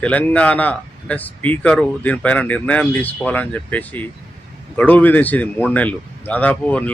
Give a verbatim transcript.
తెలంగాణ అంటే స్పీకరు దీనిపైన నిర్ణయం తీసుకోవాలని చెప్పేసి గడువు విధించింది మూడు నెలలు దాదాపు